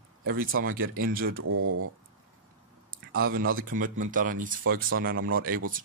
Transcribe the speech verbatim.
every time I get injured or I have another commitment that I need to focus on and I'm not able to